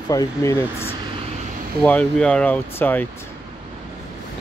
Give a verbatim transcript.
five minutes while we are outside.